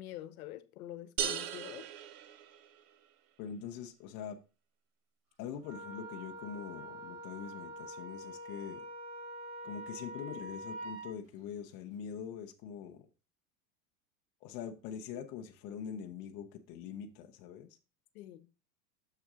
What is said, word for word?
miedo, ¿sabes? Por lo desconocido. Pero entonces, o sea, algo por ejemplo que yo he como notado en mis meditaciones es que como que siempre me regreso al punto de que, güey, o sea, el miedo es como, o sea, pareciera como si fuera un enemigo que te limita, ¿sabes? Sí.